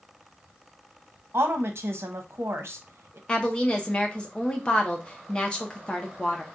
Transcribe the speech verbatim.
Automatism, of course. Abilene is America's only bottled natural cathartic water.